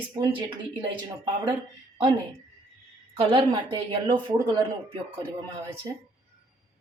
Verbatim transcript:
Spoon જેટલી ઇલાયચીનો powder અને colour માટે યલો ફૂડ કલરનો ઉપયોગ કરવામાં આવે છે।